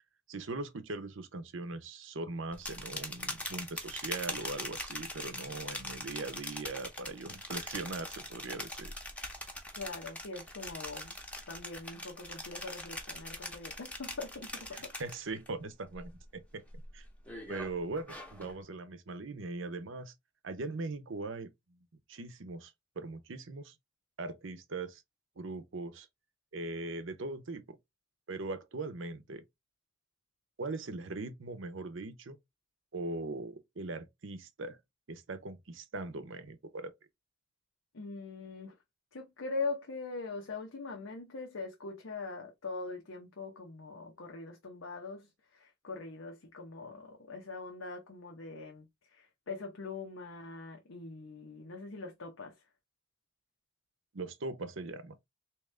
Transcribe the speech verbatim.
Si suelo escuchar de sus canciones, son más en un junte social o algo así, pero no en mi día a día para yo reflexionar, se podría decir. Claro, sí, es como también un poco consigo para reflexionar con reggaetón. Sí, honestamente. There you go. Pero bueno, vamos en la misma línea y además, allá en México hay muchísimos, pero muchísimos artistas, grupos, eh, de todo tipo. Pero actualmente, ¿cuál es el ritmo, mejor dicho, o el artista que está conquistando México para ti? Mm, yo creo que, o sea, últimamente se escucha todo el tiempo como corridos tumbados, corridos y como esa onda como de Peso Pluma y no sé si los topas. Los Topas se llama.